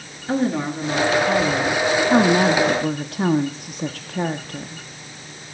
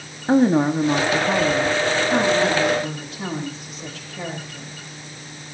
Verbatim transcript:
Elinor remarked highly how inadequate were her talents to such a character.